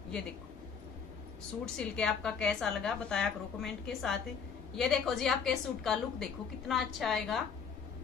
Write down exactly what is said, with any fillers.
ये देखो सूट सिल के आपका कैसा लगा बताया करो कमेंट के साथ। ये देखो जी आपके सूट का लुक देखो कितना अच्छा आएगा।